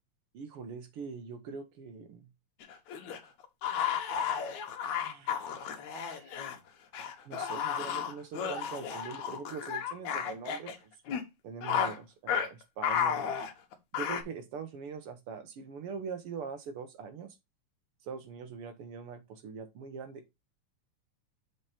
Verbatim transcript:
Híjole, es que yo creo que no sé, sinceramente no estoy tan consciente. Por ejemplo, selecciones de renombre, pues tenemos a España. Yo creo que Estados Unidos, hasta si el Mundial hubiera sido hace dos años, Estados Unidos hubiera tenido una posibilidad muy grande